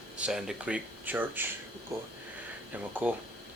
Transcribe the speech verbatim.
Sandy Creek Church. Ko, ema ko